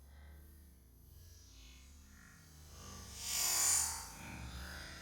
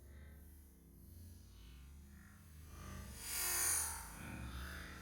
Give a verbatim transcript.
(no speech)